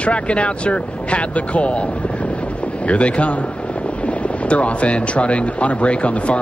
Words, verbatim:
track announcer had the call. Here they come. They're off and trotting on a break on the far